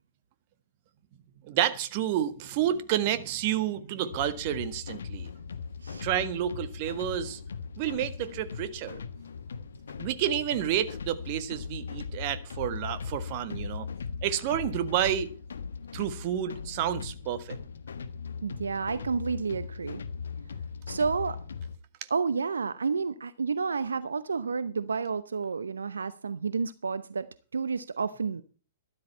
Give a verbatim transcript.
That's true. Food connects you to the culture instantly. Trying local flavors will make the trip richer. We can even rate the places we eat at for la- for fun, you know. Exploring Dubai through food sounds perfect. Yeah, I completely agree. So, oh yeah, I mean, I- you know, I have also heard Dubai also, you know, has some hidden spots that tourists often